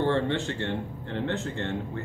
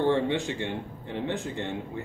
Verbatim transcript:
We're in Michigan, and in Michigan we